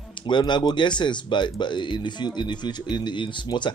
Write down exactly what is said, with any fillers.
Well, I go get sense by, by in the few in the future in the, in small time.